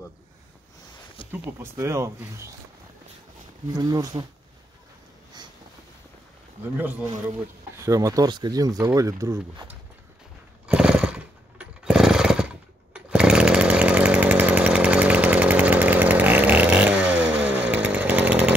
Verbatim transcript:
Тупо постояла. Замерзла. Замерзла на работе. Все, Моторск один заводит дружбу.